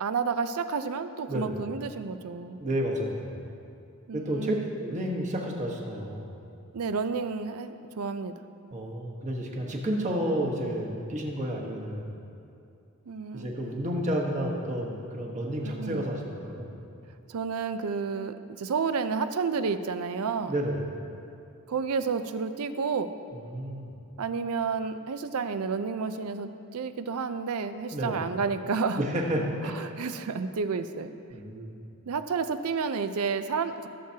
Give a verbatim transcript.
안 하다가 시작하시면 또 그만큼 네네. 힘드신 거죠. 네 맞아요. 근데 또 최근에 음. 러닝 시작하셨다 하셨잖아요. 네 러닝 해 좋아합니다. 어 근데 이제 그냥 집 근처 이제 뛰시는 거예요? 아니면은 이제 그 음. 운동장이나 어떤 그런 러닝 장소에 가서 음음. 하시는 거예요? 저는 그 이제 서울에는 하천들이 있잖아요. 네네. 거기에서 주로 뛰고 음. 아니면 헬스장에 있는 러닝머신에서 뛰기도 하는데 헬스장을 안 네네. 가니까 네. 요즘 안 뛰고 있어요. 음. 근데 하천에서 뛰면은 이제 사람